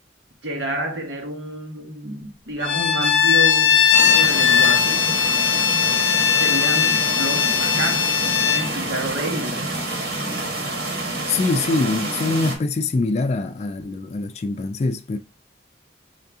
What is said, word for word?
llegar a tener un, digamos, un amplio uso del lenguaje, serían los macacos. ¿Qué me puedes explicar de ellos? Sí, sí, son una especie similar a, a lo- a los chimpancés, pero